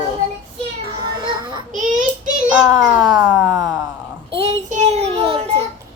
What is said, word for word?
Ah.